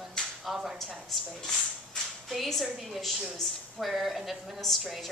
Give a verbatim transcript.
of our tax base. These are the issues where an administrator